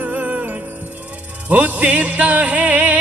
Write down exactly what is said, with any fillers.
वो देता है